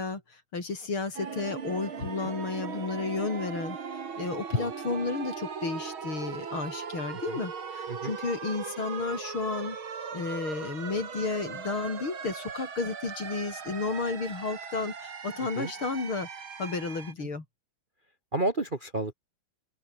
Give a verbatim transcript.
işte, siyasete oy kullanmaya, bunlara yön veren, eee, o platformların da çok değiştiği aşikâr, değil mi? Hı hı. Çünkü insanlar şu an, eee, medyadan değil de sokak gazeteciliği, s normal bir halktan, Hı hı. vatandaştan da haber alabiliyor. Ama o da çok sağlık